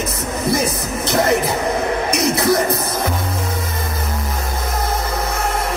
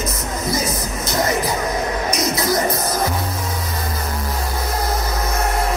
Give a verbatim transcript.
Miss Kate Eclipse.